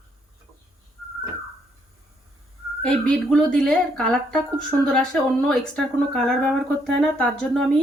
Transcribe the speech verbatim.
এই বিটগুলো দিলে কালারটা খুব সুন্দর আসে, অন্য এক্সট্রা কোনো কালার ব্যবহার করতে হয় না। তার জন্য আমি